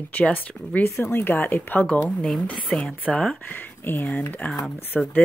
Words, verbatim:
Just recently got a puggle named Sansa, and um, so this